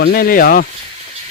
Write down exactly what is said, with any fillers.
பண்ணலையா?